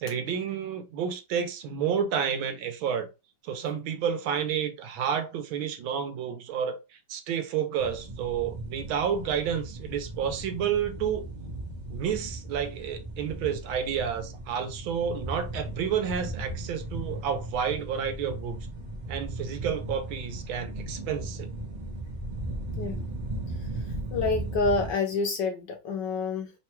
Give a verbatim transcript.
Reading books takes more time and effort. So some people find it hard to finish long books or stay focused. So without guidance, it is possible to miss like eh, interest ideas. Also, not everyone has access to a wide variety of books, and physical copies can expensive. Yeah. Like uh, as you said, um,